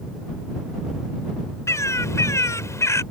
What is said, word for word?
(no speech)